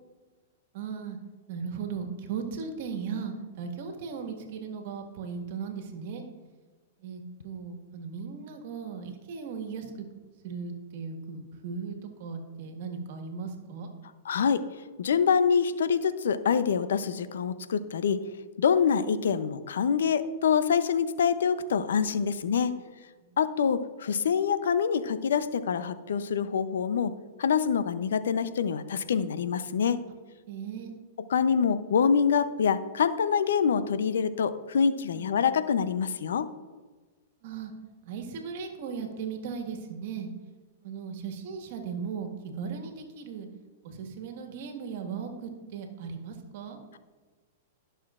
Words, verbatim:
ああ、なるほど。共通点や妥協点を見つけるのがポイントなんですね。えっと、あの、みんなが意見を言いやすくするっていう工夫とかって何かありますか？はい。順番に一人ずつアイデアを出す時間を作ったり、どんな意見も歓迎と最初に伝えておくと安心ですね。あと、付箋や紙に書き出してから発表する方法も、話すのが苦手な人には助けになりますね。ええ。他にも、ウォーミングアップや簡単なゲームを取り入れると雰囲気が柔らかくなりますよ。ああ、アイスブレイクをやってみたいですね。あの、初心者でも気軽にできるおすすめのゲームやワークってありますか？